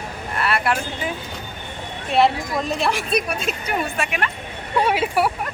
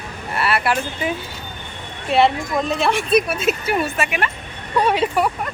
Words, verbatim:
কারোর সাথে পেয়ার পড়লে যেমন ঠিক কোথায় কিছু হুঁশ থাকে না ওইরকম